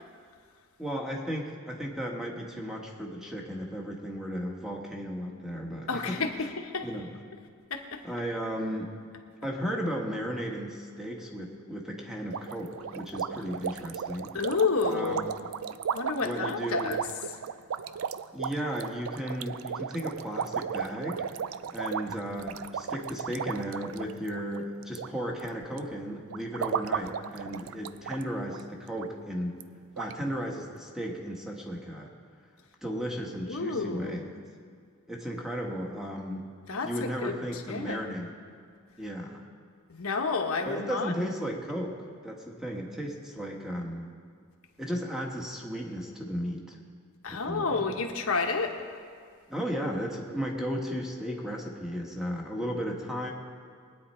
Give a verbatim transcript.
Well, I think I think that might be too much for the chicken if everything were to volcano up there, but Okay. you know, I um I've heard about marinating steaks with with a can of Coke, which is pretty interesting. Ooh. Um, Wonder what what you that do, does. yeah, you can you can take a plastic bag and uh, stick the steak in there with your just pour a can of Coke in, leave it overnight, and it tenderizes the Coke in uh, tenderizes the steak in such like a delicious and juicy Ooh. way. It's, it's incredible. Um, you That's would a never good think to tip. marinate. Yeah, No, I but it would doesn't not. taste like Coke. That's the thing. It tastes like um, it just adds a sweetness to the meat. If Oh, anything. you've tried it? Oh yeah, that's my go-to steak recipe is uh, a little bit of thyme,